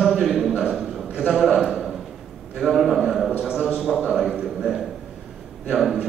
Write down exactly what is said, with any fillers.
사람들이 너무 아시죠? 배당을 안 해요. 배당을 많이 안 하고 자산 수박도 안 하기 때문에 그냥